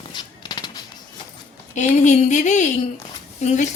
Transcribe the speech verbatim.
ఏంది హిందీది ఇంగ్లీష్